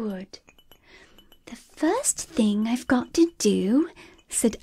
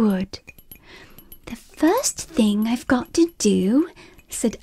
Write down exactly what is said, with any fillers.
wood. "The first thing I've got to do," said